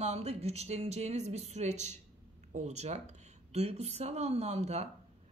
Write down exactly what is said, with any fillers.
anlamda güçleneceğiniz bir süreç olacak. Duygusal anlamda